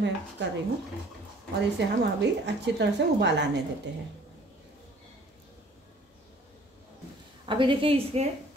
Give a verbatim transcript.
मैं कर रही हूँ और इसे हम अभी अच्छी तरह से उबाल आने देते हैं। अभी देखिए इसके